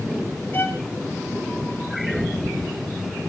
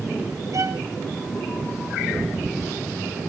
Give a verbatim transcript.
(no speech)